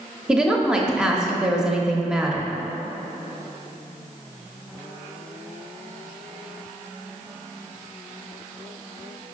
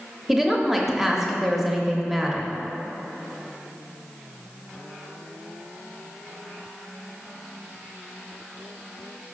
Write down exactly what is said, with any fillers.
He did not like to ask if there was anything the matter.